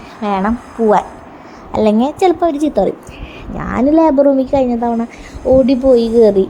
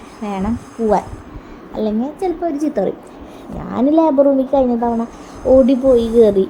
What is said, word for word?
വേണം പോവാൻ, അല്ലെങ്കിൽ ചിലപ്പോൾ അവർ ചീത്ത പറയും. ഞാൻ ലേബർ റൂമിൽ കഴിഞ്ഞ തവണ ഓടിപ്പോയി കയറി